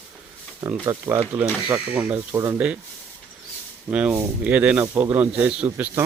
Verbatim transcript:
ఎంత క్లాతులు ఎంత చక్కగా ఉన్నాయి చూడండి. మేము ఏదైనా ప్రోగ్రాం చేసి చూపిస్తాం.